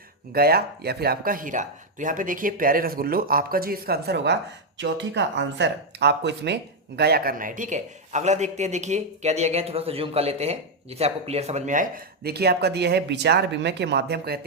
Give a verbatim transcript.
गया या फिर आपका हीरा। तो यहाँ पे देखिए प्यारे रसगुल्लो, आपका जो इसका आंसर होगा चौथी का आंसर आपको इसमें गया करना है। ठीक है, अगला देखते हैं। देखिए क्या दिया गया है, थोड़ा सा जूम कर लेते हैं जिससे आपको क्लियर समझ में आए। देखिए आपका दिया है विचार विमय के माध्यम कहते